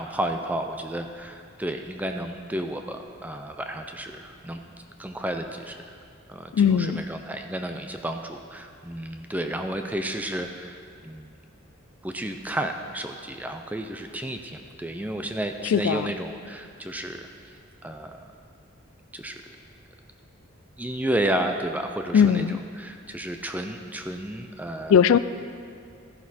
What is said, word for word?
泡一泡，我觉得对应该能对我呃晚上就是能更快的就是呃进入睡眠状态，应该能有一些帮助。嗯，对，然后我也可以试试，嗯，不去看手机，然后可以就是听一听，对，因为我现在现在也有那种就是呃就是音乐呀，对吧？或者说那种、嗯、就是纯纯呃有声。